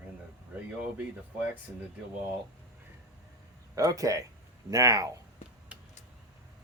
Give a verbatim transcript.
and the Ryobi, the Flex, and the DeWalt. Okay, now